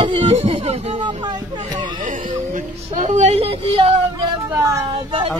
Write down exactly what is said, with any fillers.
我也是要的吧。